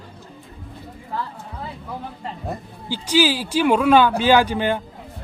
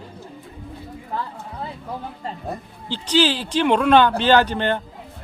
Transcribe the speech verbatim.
읽지 읽지 모르나 미아지매야.